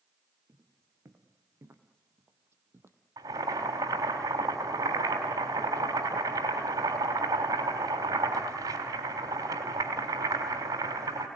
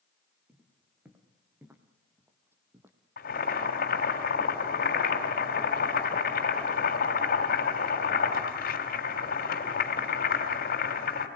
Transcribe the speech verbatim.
(no speech)